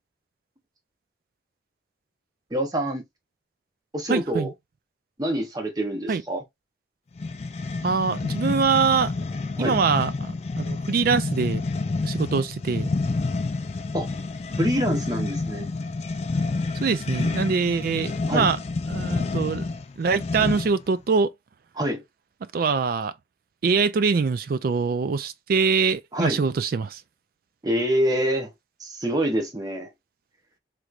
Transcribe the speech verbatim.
岩尾さん、お仕はいはい。事、何されてるんではい。すか？あー、自分は、はい。今は、あの、フリーランスで仕事をしてて、あ、フリーランスなんですね。そうですね。なんで、はい。まあ、あと、ライターの仕事と、はい。あとは、エーアイ トレーニングの仕事をして、まあ、仕はい。事してます。ええ、すごいですね。